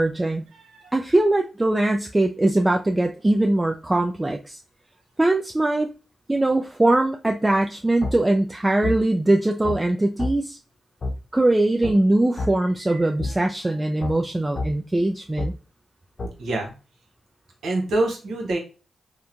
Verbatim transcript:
emerging. I feel like the landscape is about to get even more complex. Fans might, you know, form attachment to entirely digital entities, creating new forms of obsession and emotional engagement. Yeah, and those new